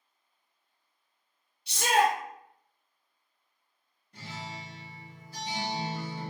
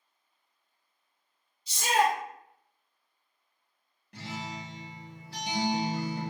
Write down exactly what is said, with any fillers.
Shit!